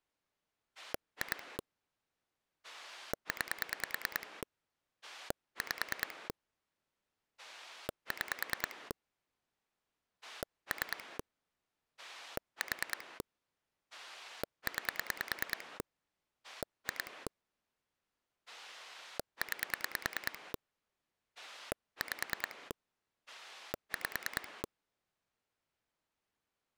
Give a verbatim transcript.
(no speech)